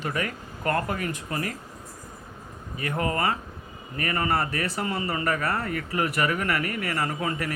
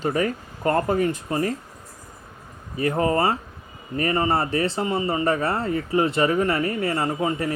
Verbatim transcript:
తుడై కోపగించుకొని, యెహోవా, నేను నా దేశమందుండగా ఇట్లు జరుగునని నేను అనుకొంటిని